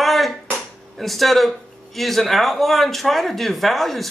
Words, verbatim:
Try, instead of using outline, try to do values